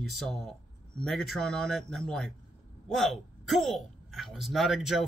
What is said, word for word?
You saw Megatron on it, and I'm like, whoa, cool. I was not a Joe